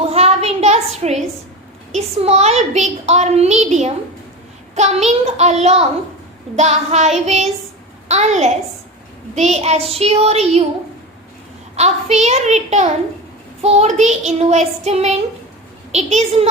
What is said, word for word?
have industries, small, big or medium, coming along the highways unless they assure you a fair return for the investment. It is not